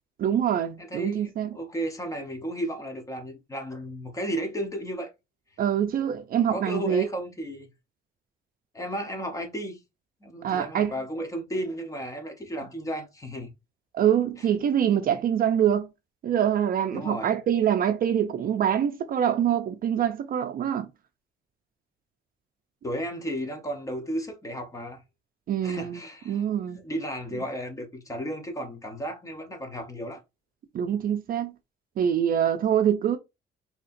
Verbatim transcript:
Đúng rồi, Em đúng, chính thấy xác. ok, sau này mình cũng hy vọng là được làm làm một cái gì đấy tương tự như vậy. Ừ, chứ em học Có cơ ngành hội hay gì? không thì em á, em học i tê, em thì em À, học, I à, công nghệ thông tin nhưng mà em lại thích làm kinh doanh. ừ, thì cái gì mà chả kinh doanh được. Bây giờ làm Đúng học rồi, i tê, làm i tê thì cũng bán sức lao động thôi, cũng kinh doanh sức lao động đó. tuổi em thì đang còn đầu tư sức để học mà. Ừ, đúng rồi. Đi làm thì gọi là được trả lương chứ còn cảm giác nên vẫn là còn học nhiều lắm. Đúng chính xác. Thì ờ, thôi thì cứ